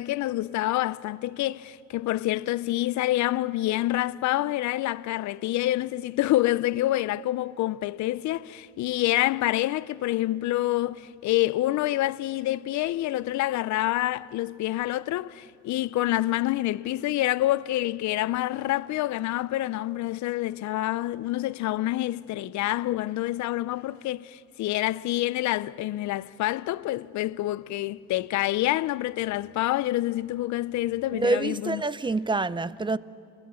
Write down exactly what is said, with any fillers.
que nos gustaba bastante, que, que por cierto sí salíamos bien raspados, era en la carretilla. Yo no sé si tú jugaste, que era como competencia y era en pareja, que por ejemplo eh, uno iba así de pie y el otro le agarraba los pies al otro y con las manos en el piso, y era como que el que era más rápido ganaba. Pero no, hombre, eso le echaba, uno se echaba unas estrelladas jugando esa broma, porque si era así en el, en el asfalto, pues, pues como que te caían, hombre, te raspabas. Yo no sé si tú jugaste eso también. Lo he visto en las gincanas, pero